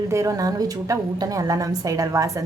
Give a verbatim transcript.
ಇಲ್ಲದೆ ಇರೋ non veg ಊಟ ಊಟನೇ ಅಲ್ಲ ನಮ್ಮ ಸೈಡಲ್ಲಿ ವಾಸನೆ